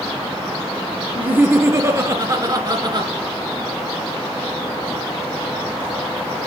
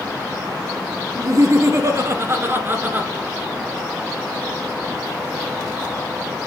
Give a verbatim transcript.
(no speech)